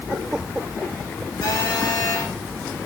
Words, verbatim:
(no speech)